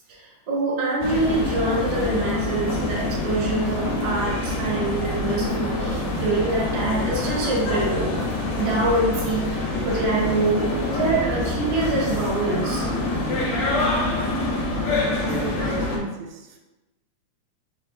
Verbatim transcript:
Oh, I'm really drawn to the Renaissance, the explosion of arts and philosophy during that time is just incredible. Da Vinci, Michelangelo, their genius is boundless. Yeah, the Renaissance is